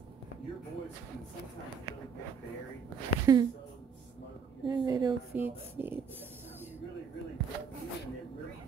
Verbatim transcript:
Your voice can sometimes really get buried. So smoky. Little feetsies. You really, really dug in and it really